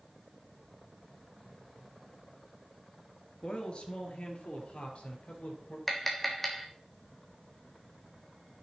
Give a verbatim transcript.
Boil a small handful of hops in a couple of quart...